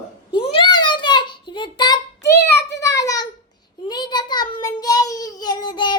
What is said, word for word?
ഇന്നത്തെ ഇത് തത്തി തത്തി താഴാം ഇന്നത്തെ കമ്മന്റെ